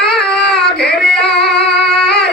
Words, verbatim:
घेरिया